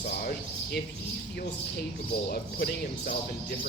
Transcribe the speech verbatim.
If he feels capable of putting himself in different